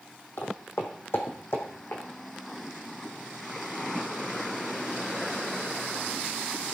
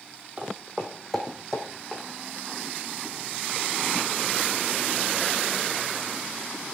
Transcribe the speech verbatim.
(no speech)